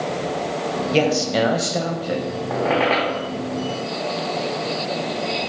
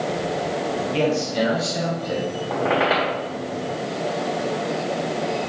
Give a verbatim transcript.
Yes, and I stopped it.